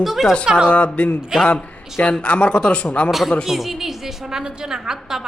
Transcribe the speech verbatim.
মুখটা সারা দিন ঘাম। কেন আমার কথাটা শোন, আমার কথাটা শোন। কি জিনিস যে শোনানোর জন্য হাত পা